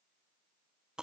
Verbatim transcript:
(no speech)